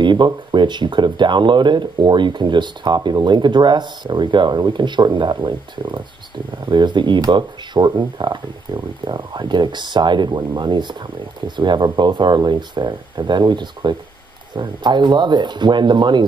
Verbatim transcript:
ebook, which you could have downloaded, or you can just copy the link address. There we go. And we can shorten that link too. Let's just do that. There's the ebook, shorten, copy. Here we go. I get excited when money's coming. Okay, so we have our both our links there. And then we just click send. I love it when the money's